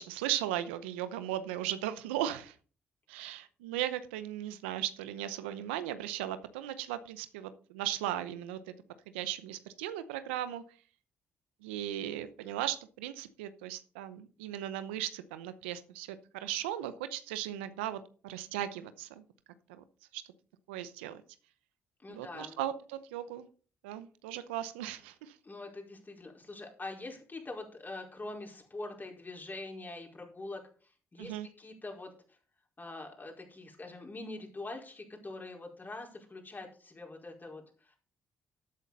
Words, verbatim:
Слышала о йоге, йога модная уже давно, но я как-то не знаю, что ли, не особо внимания обращала. Потом начала, в принципе, вот нашла именно вот эту подходящую мне спортивную программу и поняла, что, в принципе, то есть там именно на мышцы, там на пресс, на всё это хорошо, но хочется же иногда вот порастягиваться, вот как-то вот что-то такое сделать. И вот М-да. нашла вот эту вот йогу. Да, тоже классно. Ну, это действительно. Слушай, а есть какие-то вот, э, кроме спорта и движения, и прогулок, есть Мгм. какие-то вот, а, э, такие, скажем, мини-ритуальчики, которые вот раз и включают в себя вот это вот